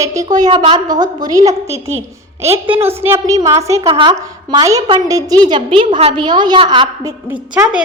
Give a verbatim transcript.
बेटी को यह बात बहुत बुरी लगती थी। एक दिन उसने अपनी माँ से कहा, माँ ये पंडित जी जब भी भाभीियों या आप भिक्षा देते